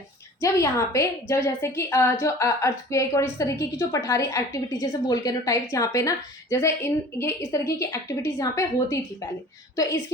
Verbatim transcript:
जब यहाँ पे जो जैसे कि जो अर्थक्वेक और इस तरीके की जो पठारी एक्टिविटी जैसे वोल्केनो टाइप्स यहाँ पे ना जैसे इन ये इस तरीके की एक्टिविटीज़ यहाँ पे होती थी पहले, तो इसकी